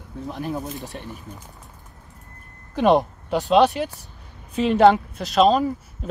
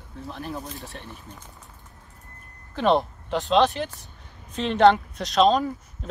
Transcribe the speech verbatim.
Mit dem Anhänger wollte das ja eh nicht mehr. Genau, das war's jetzt. Vielen Dank fürs Schauen.